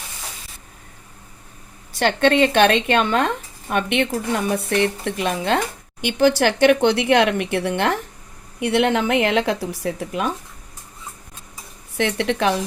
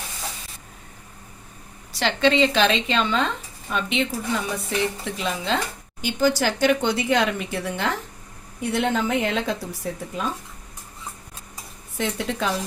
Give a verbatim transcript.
சர்க்கரையை கரைக்காமல் அப்படியே கூட நம்ம சேர்த்துக்கலாங்க. இப்போ சர்க்கரை கொதிக்க ஆரம்பிக்குதுங்க. இதில் நம்ம ஏலக்காய் தூள் சேர்த்துக்கலாம். சேர்த்துட்டு கலந்து